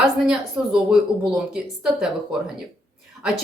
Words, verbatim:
Ув'язнення слизової оболонки статевих органів.